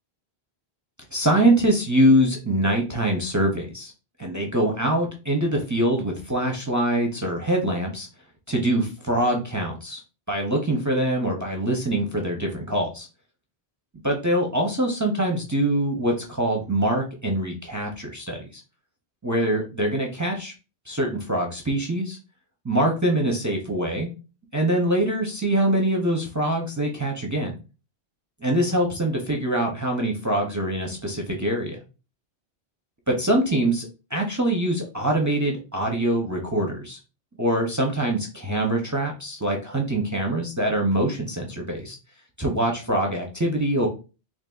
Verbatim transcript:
Scientists use nighttime surveys and they go out into the field with flashlights or headlamps to do frog counts by looking for them or by listening for their different calls. But they'll also sometimes do what's called mark and recapture studies, where they're going to catch certain frog species, mark them in a safe way, and then later see how many of those frogs they catch again. And this helps them to figure out how many frogs are in a specific area. But some teams actually use automated audio recorders or sometimes camera traps like hunting cameras that are motion sensor based to watch frog activity